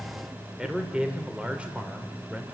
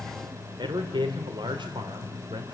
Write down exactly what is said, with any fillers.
Edward gave him a large farm, rent